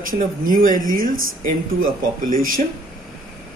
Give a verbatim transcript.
Of new alleles into a population